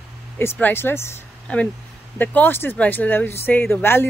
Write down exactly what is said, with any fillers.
is priceless. I mean, the cost is priceless. I would say the value